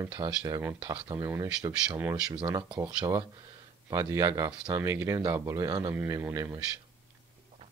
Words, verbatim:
تاشته اگه اون تخته میمونه اشتو شمالش بزنه قاق شوه بعد یک هفته میگیریم در بالای آن همی میمونیمش